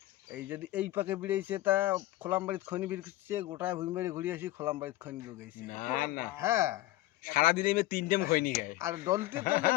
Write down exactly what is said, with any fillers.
এই যদি এই পাকে বিড়াইছে তা খোলাম বাড়িতে খৈনি বিড় করছে গোটায় ভূমি বাড়ি ঘুরে আসি খোলাম বাড়িতে খৈনি যোগাইছি না না হ্যাঁ সারাদিন আমি তিন টাইম খৈনি খাই আর ডলতে